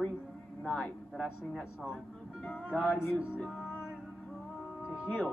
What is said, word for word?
Every night that I sing that song, God uses it to heal